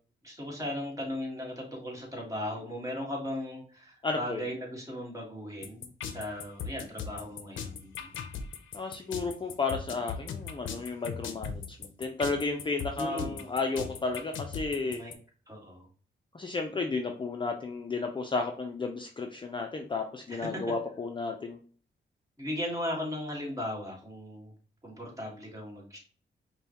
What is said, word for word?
Gusto ko sanang tanungin ng ta tungkol sa trabaho mo. Meron ka bang Ano po bagay 'yun? na gusto mong baguhin sa 'yan trabaho mo ngayon? Ah, siguro po para sa akin yung ano, yung micromanagement. 'Yan talaga yung Mm. pinakang ayaw ko talaga kasi May oo. kasi siyempre 'di na po natin 'di na po sakop ng job description natin tapos ginagawa pa po natin. Bigyan mo nga ako ng halimbawa kung komportable kang mag